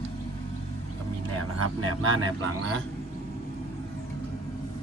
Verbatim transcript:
ก็มีแหนบนะครับแหนบหน้าแหนบหลังนะ